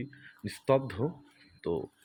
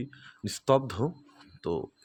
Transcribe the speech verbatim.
নিস্তব্ধ। তো